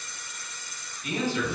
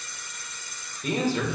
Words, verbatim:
The answer